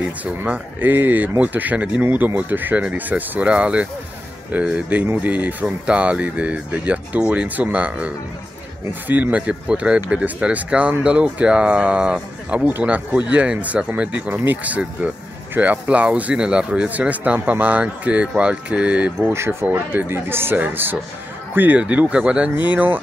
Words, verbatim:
insomma, e molte scene di nudo, molte scene di sesso orale, eh, dei nudi frontali de, degli attori, insomma eh, un film che potrebbe destare scandalo, che ha avuto un'accoglienza, come dicono, mixed, cioè applausi nella proiezione stampa, ma anche qualche voce forte di dissenso. Queer di Luca Guadagnino